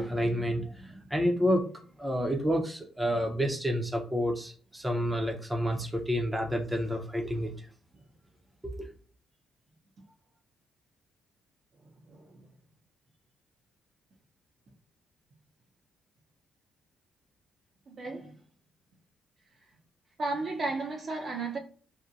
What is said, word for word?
alignment, and it work uh, it works uh, best in supports some uh, like someone's routine rather than the fighting it. Well, family dynamics are another